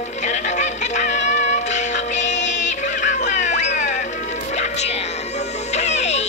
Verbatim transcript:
Puppy power! Gotcha! Hey!